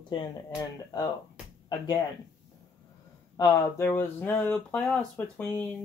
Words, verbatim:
And oh, again, uh, there was no playoffs between